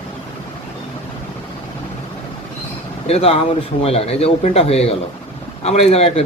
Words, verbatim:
এটা তো আমাদের সময় লাগে না। এই যে ওপেনটা হয়ে গেল, আমরা এই জায়গায় একটা